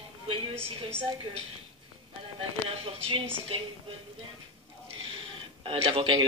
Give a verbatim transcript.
Vous voyez aussi comme ça que, voilà, malgré l'infortune, c'est quand même une bonne nouvelle euh, d'avoir gagné.